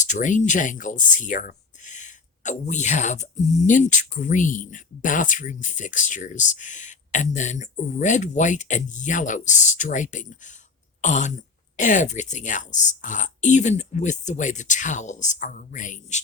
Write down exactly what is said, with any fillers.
strange angles here. We have mint green bathroom fixtures and then red, white, and yellow striping on everything else, uh, even with the way the towels are arranged.